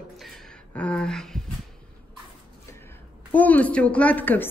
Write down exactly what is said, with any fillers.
Полностью укладка